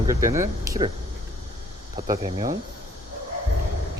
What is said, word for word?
잠글 때는 키를 갖다 대면